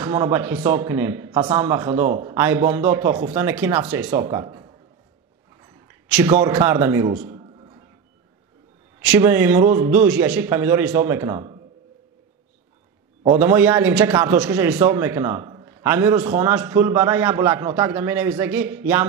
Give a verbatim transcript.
ما رو باید حساب کنیم. قسم به خدا ای بامداد تا خفتن کی نفس حساب کرد؟ چی کار کردم امروز؟ چی به امروز دوش یشک پمیدار حساب میکنن؟ آدما یه لیمچه کارتوشکش حساب میکنن. همین روز خانهش پول برای یا بلک نوتک دم مینویسه که یا